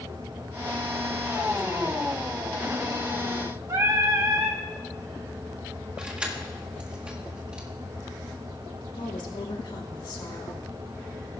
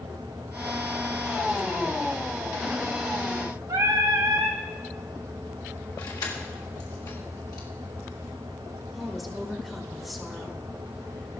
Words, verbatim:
Paul was overcome with sorrow.